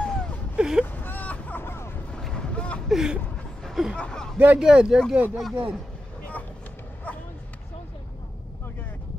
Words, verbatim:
They're good, they're good, they're good.